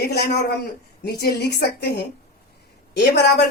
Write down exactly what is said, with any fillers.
एक लाइन और हम नीचे लिख सकते हैं, ए बराबर